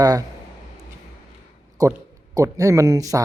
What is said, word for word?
กดกดให้มันสา